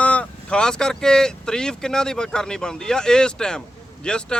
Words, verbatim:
ਖਾਸ ਕਰਕੇ ਤਾਰੀਫ ਕਿੰਨਾ ਦੀ ਕਰਨੀ ਬਣਦੀ ਆ ਇਸ ਟਾਈਮ, ਜਿਸ ਟਾਈਮ